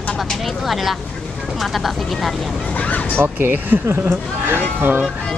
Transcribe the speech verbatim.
Martabak Medan itu adalah martabak vegetarian. Oke. Okay.